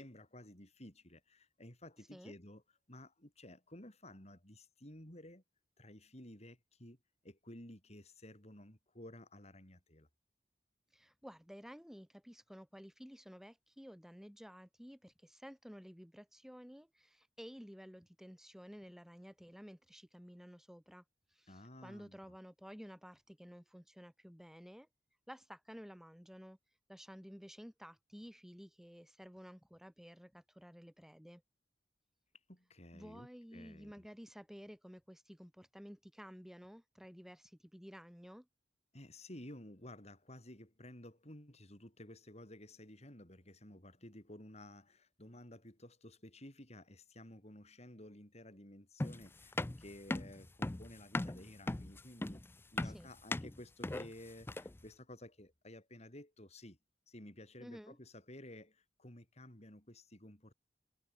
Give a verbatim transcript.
sembra quasi difficile. E infatti ti Sì. chiedo, ma cioè, come fanno a distinguere tra i fili vecchi e quelli che servono ancora alla ragnatela? Guarda, i ragni capiscono quali fili sono vecchi o danneggiati perché sentono le vibrazioni e il livello di tensione nella ragnatela mentre ci camminano sopra. Ah, Quando trovano poi una parte che non funziona più bene, la staccano e la mangiano, lasciando invece intatti i fili che servono ancora per catturare le prede. okay, Vuoi okay. magari sapere come questi comportamenti cambiano tra i diversi tipi di ragno? Eh sì, io guarda quasi che prendo appunti su tutte queste cose che stai dicendo, perché siamo partiti con una domanda piuttosto specifica e stiamo conoscendo l'intera dimensione che eh, compone la vita dei ragni. Quindi in Sì. realtà anche questo che questa cosa che hai appena detto, sì, sì, mi piacerebbe Mh-mh. proprio sapere come cambiano questi comportamenti.